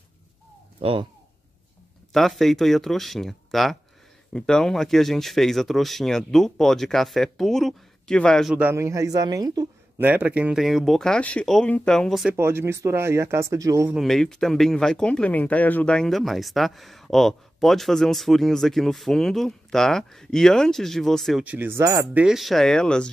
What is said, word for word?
Ó, tá feito aí a trouxinha, tá? Então, aqui a gente fez a trouxinha do pó de café puro, que vai ajudar no enraizamento, né? Para quem não tem o bocashi, ou então você pode misturar aí a casca de ovo no meio, que também vai complementar e ajudar ainda mais, tá? Ó, pode fazer uns furinhos aqui no fundo, tá? E antes de você utilizar, deixa elas